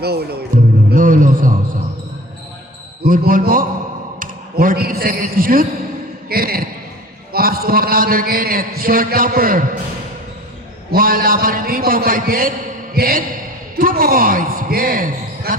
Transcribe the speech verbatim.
Low, low, low, low. Low, low, south, south. Good ball po. fourteen seconds to shoot. Kenneth. Pass to another Kenneth. Short jumper. Wala pa rin rebound by Bien. Bien. Two points. Bien.